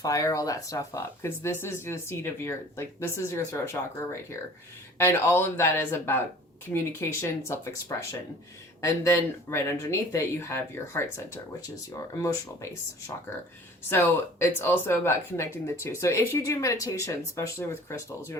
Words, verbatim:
fire all that stuff up, because this is the seat of your, like, this is your throat chakra right here. And all of that is about communication, self-expression. And then right underneath it, you have your heart center, which is your emotional base chakra. So it's also about connecting the two. So if you do meditation, especially with crystals, you don't